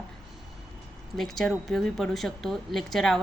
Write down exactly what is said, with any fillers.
Lecture उपयोगी पडू शकतो. लेक्चर आवड